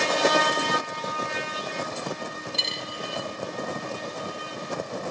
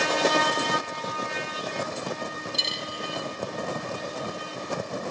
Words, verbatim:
(no speech)